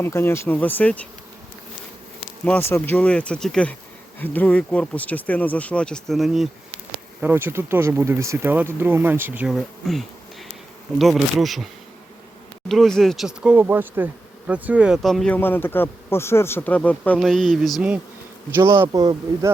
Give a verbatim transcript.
Там, звісно, висить маса бджоли, це тільки другий корпус, частина зайшла, частина ні. Коротше, тут теж буде висіти, але тут другу менше бджоли. Добре, трушу. Друзі, частково, бачите, працює, там є у мене така поширша, треба, певно, її візьму. Бджола йде.